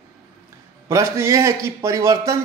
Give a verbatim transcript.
प्रश्न ये है कि परिवर्तन